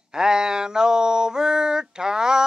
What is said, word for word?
and over time.